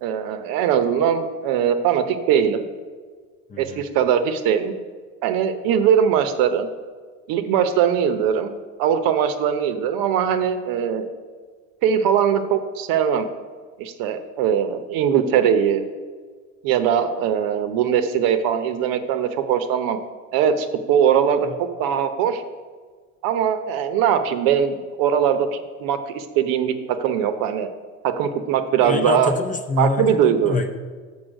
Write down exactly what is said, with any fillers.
e, en azından e, fanatik değilim. Hı hı. Eskisi kadar hiç değilim. Hani izlerim maçları. Lig maçlarını izlerim. Avrupa maçlarını izlerim ama hani e, şeyi falan da çok sevmem. İşte e, İngiltere'yi ya da e, Bundesliga'yı falan izlemekten de çok hoşlanmam. Evet, futbol oralarda çok daha hoş ama e, ne yapayım, benim oralarda tutmak istediğim bir takım yok. Hani takım tutmak biraz Aynen daha takım üstünden farklı bir hareket duygu. etmemek.